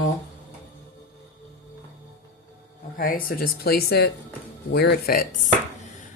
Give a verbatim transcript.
Okay, so just place it where it fits.